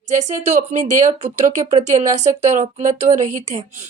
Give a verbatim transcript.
जैसे तू अपनी देह और पुत्रों के प्रति अनासक्त और अपनत्व रहित है,